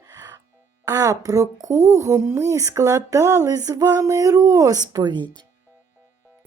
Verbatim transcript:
А про кого ми складали з вами розповідь?